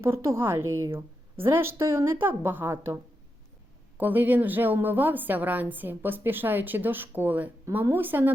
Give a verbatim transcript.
Португалією. Зрештою, не так багато. Коли він вже умивався вранці, поспішаючи до школи, мамуся